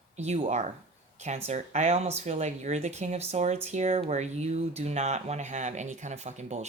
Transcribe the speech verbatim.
You are, Cancer. I almost feel like you're the King of Swords here, where you do not want to have any kind of fucking bullshit.